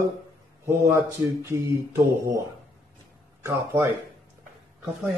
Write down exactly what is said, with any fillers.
Ho atu ki tō hoa. Ka pai. Ka pai